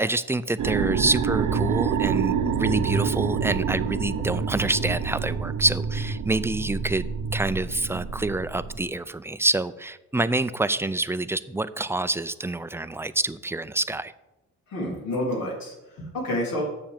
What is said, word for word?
I just think that they're super cool and really beautiful, and I really don't understand how they work. So maybe you could kind of uh, clear it up the air for me. So my main question is really just what causes the northern lights to appear in the sky? Hmm, Northern Lights. Okay, so